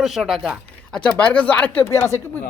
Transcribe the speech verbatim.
পনেরোশো টাকা। আচ্ছা বাইরের কাছে আরেকটা বিয়ার আছে, একটু